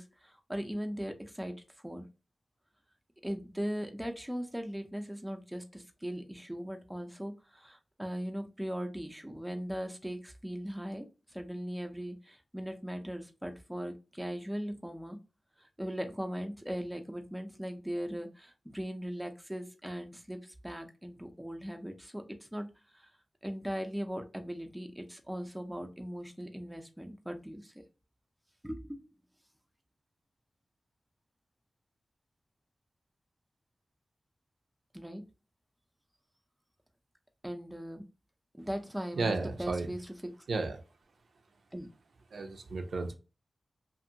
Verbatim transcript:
or even they're excited for. It, the, that shows that lateness is not just a skill issue but also uh, you know priority issue. When the stakes feel high, suddenly every minute matters, but for casual comma uh, like comments uh, like commitments, like their uh, brain relaxes and slips back into old habits. So it's not entirely about ability, it's also about emotional investment. What do you say? Right. And uh, that's why one Yeah, of the yeah, best sorry. ways to fix. Yeah, yeah. I was just committed.